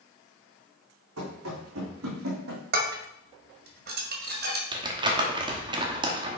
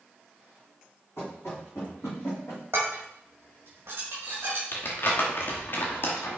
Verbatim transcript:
(no speech)